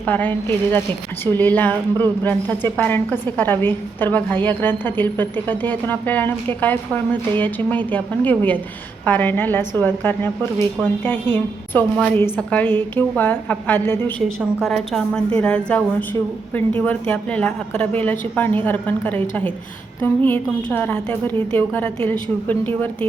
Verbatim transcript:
पारायण केले जाते. शिवलीला अमृत ग्रंथाचे पारायण कसे करावे तर बघा, या ग्रंथातील प्रत्येक अध्यायातून आपल्याला नेमके काय फळ मिळते याची माहिती आपण घेऊयात. पारायणाला सुरुवात करण्यापूर्वी कोणत्याही सोमवारी सकाळी किंवा आदल्या दिवशी शंकराच्या मंदिरात जाऊन शिवपिंडीवरती आपल्याला अकरा बेलाची पाने अर्पण करायची आहेत. तुम्ही तुमच्या राहत्या घरी देवघरातील शिवपिंडीवरती